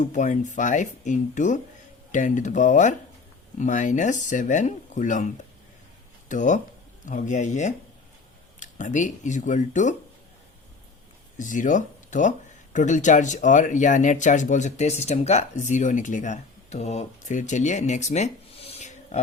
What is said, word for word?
Two point five into ten to the power minus seven coulomb. तो हो गया ये, अभी इज इक्वल टू जीरो। तो टोटल चार्ज और या नेट चार्ज बोल सकते हैं सिस्टम का जीरो निकलेगा। तो फिर चलिए नेक्स्ट में